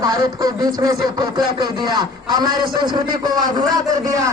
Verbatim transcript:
भारत को बीच में से खोखला कर दिया, हमारी संस्कृति को अधूरा कर दिया।